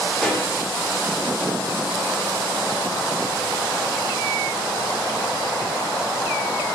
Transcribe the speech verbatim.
(no speech)